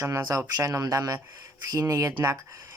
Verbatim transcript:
tam na zaoprzejną damy w Chiny jednak